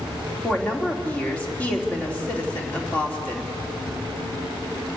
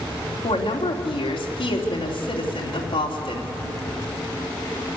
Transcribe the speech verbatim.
For a number of years, he has been a citizen of Boston.